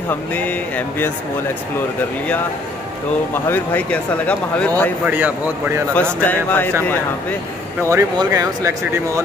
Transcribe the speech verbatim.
हमने ambience mall explore कर लिया। तो महावीर भाई कैसा लगा? महावीर भाई बढ़िया, बहुत बढ़िया लगा। फर्स्ट टाइम आए थे यहाँ पे। मैं और ही मॉल गया हूँ, सिलेक्ट सिटी मॉल।